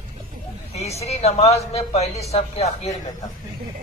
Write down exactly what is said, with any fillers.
तीसरी नमाज में पहली सफ के आखिर में था।